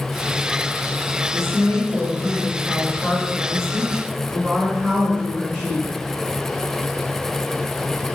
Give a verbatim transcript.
The ceiling will include our park and the water power conversion.